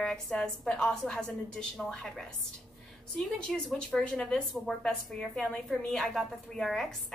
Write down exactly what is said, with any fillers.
X does, but also has an additional headrest. So you can choose which version of this will work best for your family. For me, I got the three R X.